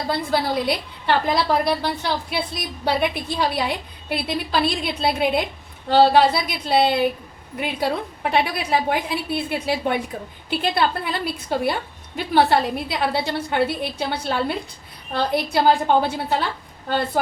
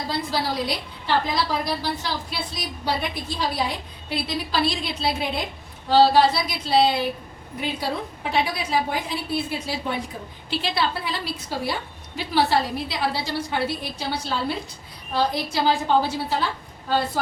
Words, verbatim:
Buns बनवलेले, तर आपल्याला बर्गर बन्सचं ऑब्व्हियसली बर्गर टिकी हवी आहे. तर इथे मी पनीर घेतलं आहे ग्रेडेड, गाजर घेतलं आहे ग्रेड करून, पटॅटो घेतला आहे बॉइल्ड आणि पीस घेतले आहेत बॉइल्ड करून. ठीक आहे, तर आपण ह्याला मिक्स करूया विथ मसाले. मी ते अर्धा चमच हळदी, एक चमच लाल मिर्च, एक चमच पावभाजी मसाला,